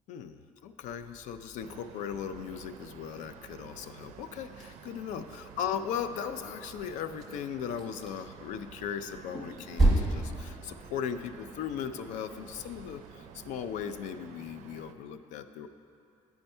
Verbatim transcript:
Hmm. Okay. So just incorporate a little music as well. That could also help. Okay. Good to know. Uh, well, that was actually everything that I was uh, really curious about when it came to just supporting people through mental health and just some of the small ways maybe we we overlook that through